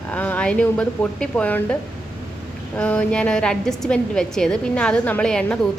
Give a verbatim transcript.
അതിന് മുമ്പ് അത് പൊട്ടിപ്പോയോണ്ട് ഞാനൊരു അഡ്ജസ്റ്റ്മെൻറ്റ് വെച്ചത്. പിന്നെ അത് നമ്മൾ എണ്ണ തൂത്ത്